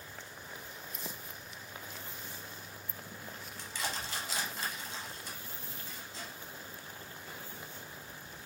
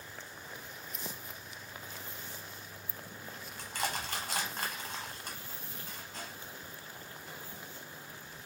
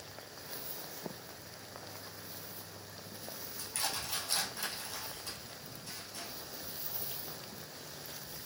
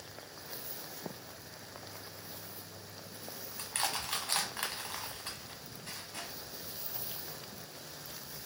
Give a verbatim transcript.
(no speech)